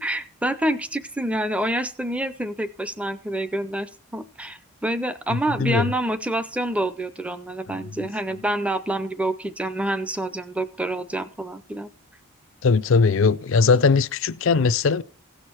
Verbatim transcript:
Zaten küçüksün yani. O yaşta niye seni tek başına Ankara'ya göndersin falan. Böyle ama bir Değil mi? yandan motivasyon da oluyordur onlara bence. Evet. Hani ben de ablam gibi okuyacağım, mühendis olacağım, doktor olacağım falan filan. Tabii tabii yok. Ya zaten biz küçükken mesela